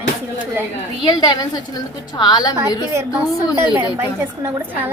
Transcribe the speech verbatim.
Real diamonds వచ్చినందుకు చాలా మెరుస్తూ ఉంది. బై చేసుకున్నా కూడా చాలా